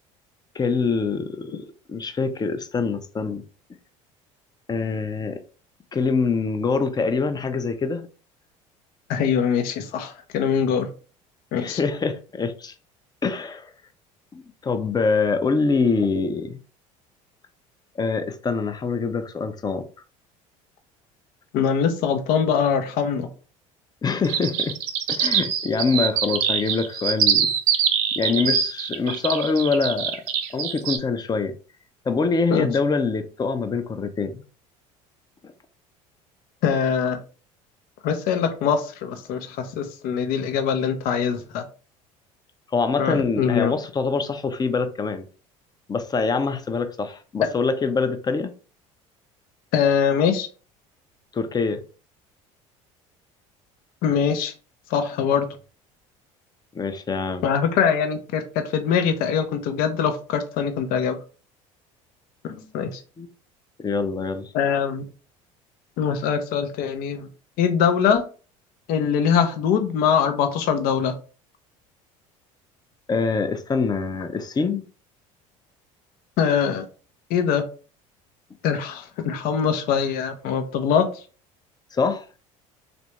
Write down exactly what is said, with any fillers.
كل مش فاكر، استنى استنى آه... كلم جاره تقريبا، حاجة زي كده. ايوه ماشي صح، كليمنجارو. ماشي. ماشي. طب آه، قول لي. آه، استنى انا هحاول اجيب لك سؤال صعب. انا لسه غلطان بقى، ارحمنا. يا عم خلاص هجيب لك سؤال، يعني مش مش صعب قوي ولا، أو ممكن يكون سهل شوية. طب قول لي ايه هي ماشي. الدولة اللي بتقع ما بين قارتين؟ آه بس قايل لك مصر، بس مش حاسس ان دي الاجابة اللي انت عايزها. هو عامة آه هي م- مصر تعتبر صح، وفي بلد كمان، بس يا عم هحسبها لك صح، بس اقول لك ايه البلد التانية؟ آه ماشي. تركيا. ماشي صح برضو. ماشي يا عم. على فكرة يعني كانت كانت في دماغي تقريبا، كنت بجد لو فكرت ثاني كنت هجاوبها. بس ماشي. يلا يلا. آم، هسألك سؤال تاني. ايه الدولة اللي ليها حدود مع أربعتاشر دولة؟ آه، استنى. الصين. آه ايه ده؟ ارحم ارحمنا شوية، ما بتغلطش. صح.